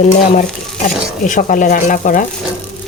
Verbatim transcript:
জন্য আমার সকালে রান্না করা।